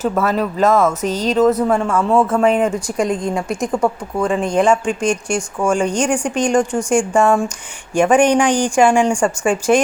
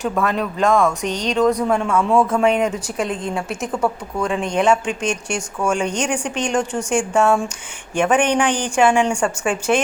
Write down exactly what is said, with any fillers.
To Bhanu blogs. ఈరోజు మనం అమోఘమైన రుచి కలిగిన పితిక పప్పు కూరని ఎలా ప్రిపేర్ చేసుకోవాలో ఈ రెసిపీలో చూసేద్దాం. ఎవరైనా ఈ ఛానల్ని సబ్స్క్రైబ్ చేయ